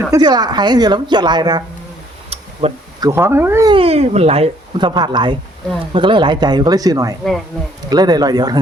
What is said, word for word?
ก็เสียละหายเสียแล้วมันเสียหลายนะมันคือของเฮ้ยมันหลายมันสัมผัสหลายมันก็เลยหลายใจมันก็เลยซื้อหน่อยเลยได้ร้อยเดียว